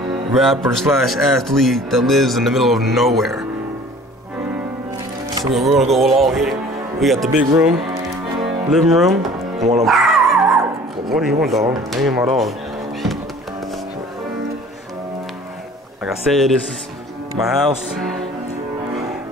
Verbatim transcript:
rapper slash athlete that lives in the middle of nowhere. So we're gonna go along here. We got the big room, living room, one of them. What do you want, dog? I ain't my dog. Like I said, this is my house.